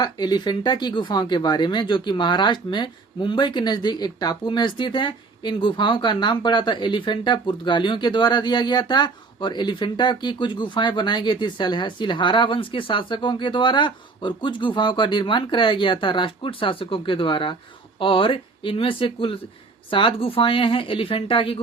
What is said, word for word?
एलिफेंटा की गुफाओं के बारे में, जो कि महाराष्ट्र में मुंबई के नजदीक एक टापू में स्थित है। इन गुफाओं का नाम पड़ा था एलिफेंटा पुर्तगालियों के द्वारा दिया गया था और एलिफेंटा की कुछ गुफाएं बनाई गई थी सिलहारा वंश के शासकों के द्वारा और कुछ गुफाओं का निर्माण कराया गया था राष्ट्रकूट शासकों के द्वारा। और इनमें से कुल सात गुफाएं हैं एलिफेंटा की।